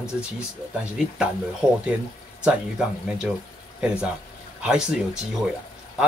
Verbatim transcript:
百分之七十了，但是你等了后天在渔港里面就，那个啥，还是有机会啦。